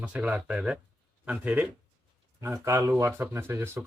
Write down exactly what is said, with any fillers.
ಸಮಸ್ಯೆಗಳಾಗ್ತಾ ಇದೆ ಅಂಥೇಳಿ ಕಾಲು WhatsApp messages